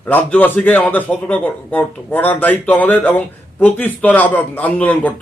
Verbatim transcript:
রাজ্যবাসীকে আমাদের সতর্ক করার দায়িত্ব আমাদের এবং প্রতি স্তরে আন্দোলন করতে